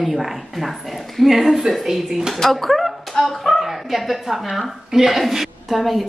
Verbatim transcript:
Anyway, and that's it. Yeah, so it's easy to Oh crap! Oh crap! Get booked up now. Yeah. Don't make it